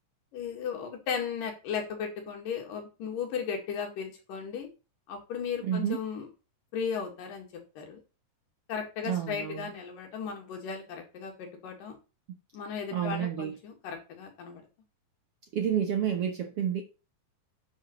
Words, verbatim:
ఇది ఒక టెన్ లెక్ లెక్క పెట్టుకోండి. ఓ ఊపిరి గట్టిగా పీల్చుకోండి. అప్పుడు మీరు హుహు. కొంచెం ఫ్రీ అవుతారని చెప్తారు. కరెక్ట్‌గా స్ట్రెయిట్‌గా అవునవును. నిలబడటం, మన భుజాలు కరెక్ట్‌గా పెట్టుకోవటం, మనం ఎదుటి వాళ్ళకి అవునండి. కొంచెం కరెక్ట్‌గా కనబడతాం. ఇది నిజమే మీరు చెప్పింది.